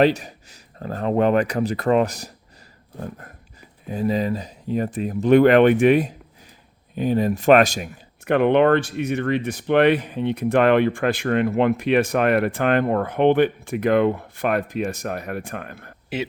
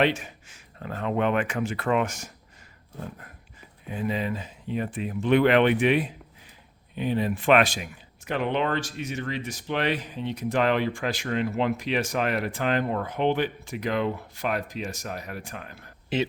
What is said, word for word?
I don't know how well that comes across. But, and then you got the blue L E D and then flashing. It's got a large, easy to read display, and you can dial your pressure in one P S I at a time or hold it to go five P S I at a time. It